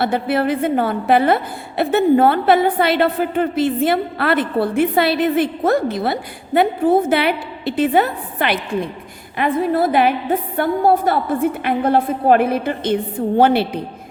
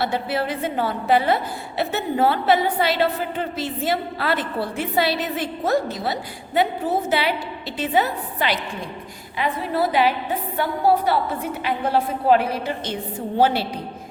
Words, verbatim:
other pair is a non-polar. If the non-polar side of a trapezium are equal, this side is equal given, then prove that it is a cyclic. As we know that the sum of the opposite angle of a quadrilateral is one eighty.